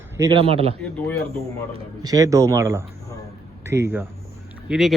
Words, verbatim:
ਇਹ ਕਿਹੜਾ ਮਾਡਲ ਆ? ਇਹ ਦੋ ਹਜ਼ਾਰ ਦੋ ਮਾਡਲ ਆ ਬਈ। ਅੱਛਾ ਇਹ ਦੋ ਮਾਡਲ ਆ। ਹਾਂ ਠੀਕ ਆ। ਇਹਦੀ